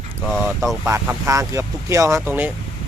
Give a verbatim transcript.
ก็ต้องปาดทำทางเกือบทุกเที่ยวฮะตรงนี้